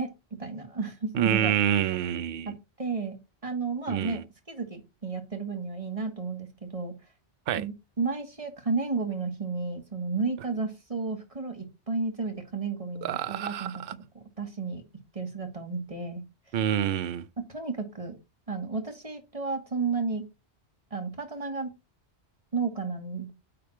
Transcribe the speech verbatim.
えみたいなうのがーん。あって、あの、まあね、うん。好き好きにやってる分にはいいなと思うんですけど、はい。ん毎週可燃ごみの日に、その抜いた雑草を袋いっぱいに詰めて可燃ごみにおばあちゃんたちがあこう出しに行ってる姿を見て、ー。うーん。まあ、とにかく、あの、私はそんなに、あの、パートナーが農家なん